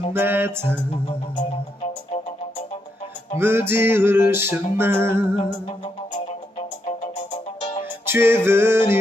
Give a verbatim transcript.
matin, me dire le chemin. Tu es venu